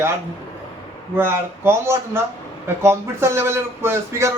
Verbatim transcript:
আর কম watt না, competition লেভেলের speaker